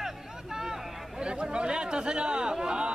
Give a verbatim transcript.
Lihat saja.